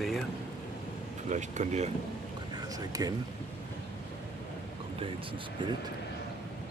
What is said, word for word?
Nähe. Vielleicht könnt ihr, könnt ihr das erkennen. Kommt er jetzt ins Bild?